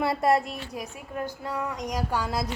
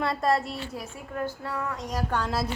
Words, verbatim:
માતાજી, જય શ્રી કૃષ્ણ। અહીંયા કાનાજી